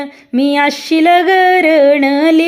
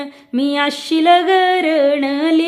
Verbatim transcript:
मी अशी लगरणली